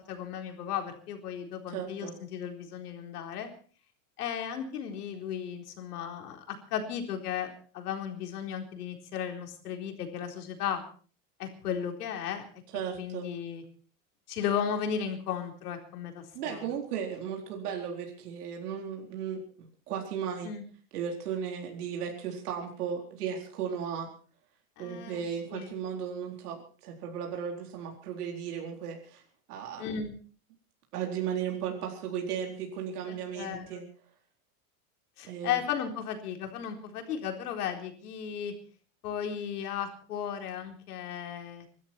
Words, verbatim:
con me mio papà, perché io poi dopo anche io ho Certo. sentito il bisogno di andare. E anche lì lui insomma ha capito che avevamo il bisogno anche di iniziare le nostre vite, che la società è quello che è e che Certo. quindi ci dovevamo venire incontro, ecco, a metà Beh, strada. comunque molto bello perché non mhmm, quasi mai Mh. le persone di vecchio stampo riescono a comunque Eh, in qualche sì. modo, non so se è proprio la parola giusta, ma progredire, comunque a Mh. a rimanere un po' al passo coi tempi, con i È vero. cambiamenti. Eh, Sì. fanno un po' fatica, fanno un po' fatica, però vedi chi poi ha a cuore anche